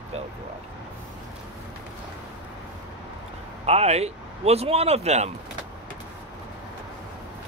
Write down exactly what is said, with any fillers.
Belgorod. I was one of them.